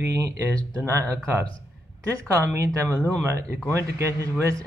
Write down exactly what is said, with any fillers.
reading is the Nine of Cups. This card means that Maluma is going to get his wish